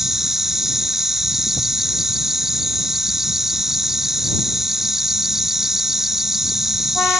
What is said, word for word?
(no speech)